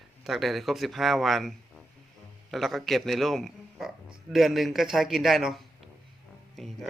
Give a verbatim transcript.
ตากแดดให้ครบสิบห้าวันแล้วเราก็เก็บในร่มเดือนหนึ่งก็ใช้กินได้เนาะนี่